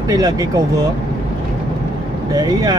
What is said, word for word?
Đây là cây cầu vượt để